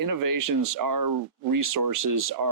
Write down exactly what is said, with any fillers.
Innovations are resources, are